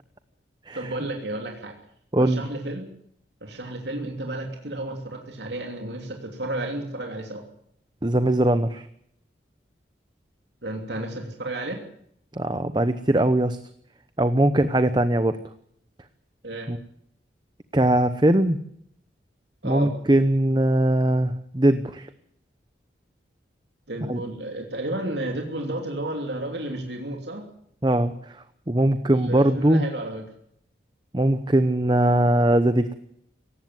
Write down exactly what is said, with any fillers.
طب بقول لك ايه، اقول لك حاجه. قول لي. رشح لي فيلم. رشح لي فيلم انت بقالك كتير قوي ما اتفرجتش عليه يعني، ونفسك تتفرج عليه، نتفرج عليه سوا. ذا ميز رانر. ده انت نفسك تتفرج عليه؟ اه بقالي كتير قوي يا اسطى. او ممكن حاجة تانية برضه. ايه؟ كفيلم اه. ممكن ديدبول. ديدبول. تقريبا ديدبول دوت اللي هو الراجل اللي مش بيموت، صح؟ اه وممكن الفيلم ده برضو. حلو على فكره. ممكن ذا